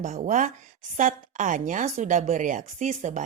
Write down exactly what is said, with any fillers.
bahwa zat A-nya sudah bereaksi sebagai